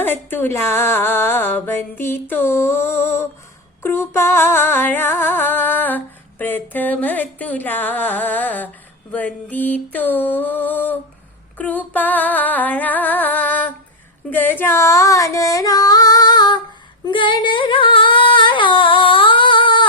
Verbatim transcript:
तुला वंदितो कृपाळा, प्रथम तुला वंदितो कृपाळा. गजानना गणराया